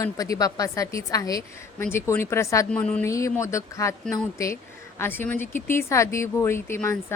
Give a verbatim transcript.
गणपती बाप्पासाठीच आहे. म्हणजे कोणी प्रसाद म्हणूनही मोदक खात नव्हते. अशी म्हणजे किती साधी भोळी ती माणसं